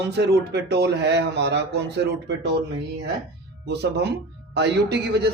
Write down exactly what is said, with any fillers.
कौन से रूट पे टोल है हमारा, कौन से रूट पे टोल नहीं है, वो सब हम आई यू टी की वजह